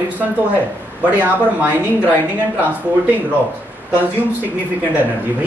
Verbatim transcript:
Solution तो है, but यहाँ पर mining, grinding and transporting rocks consume significant energy.